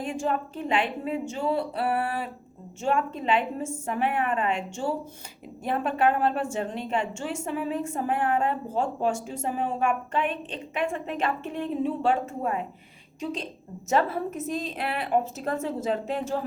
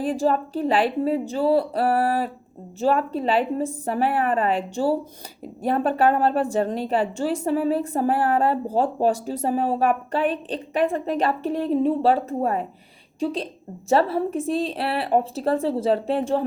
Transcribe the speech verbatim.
ये जो आपकी लाइफ में जो आ, जो आपकी लाइफ में समय आ रहा है, जो यहाँ पर कार्ड हमारे पास जर्नी का है, जो इस समय में एक समय आ रहा है बहुत पॉजिटिव समय होगा आपका। एक एक कह सकते हैं कि आपके लिए एक न्यू बर्थ हुआ है, क्योंकि जब हम किसी ऑब्स्टिकल से गुजरते हैं, जो